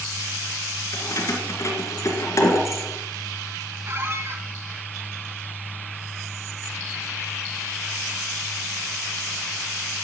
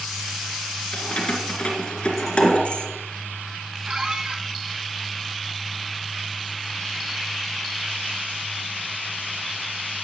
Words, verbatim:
(no speech)